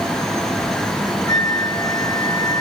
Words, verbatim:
(no speech)